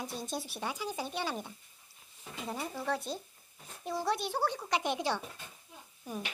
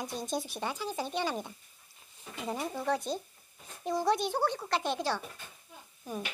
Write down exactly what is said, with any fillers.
지인 재숙씨가 창의성이 뛰어납니다. 이거는 우거지. 이 우거지 소고기국 같아, 그죠? 응.